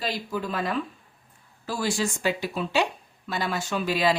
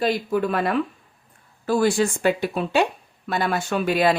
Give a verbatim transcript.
ఇంకా ఇప్పుడు మనం టూ విజిల్స్ పెట్టుకుంటే మన మష్రూమ్ బిర్యానీ